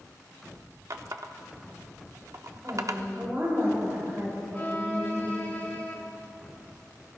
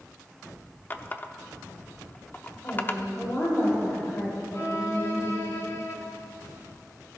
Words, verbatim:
Oh, the one like that.